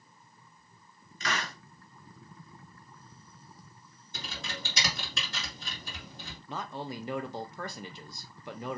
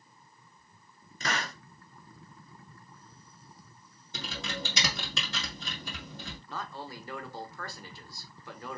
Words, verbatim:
Not only notable personages, but notable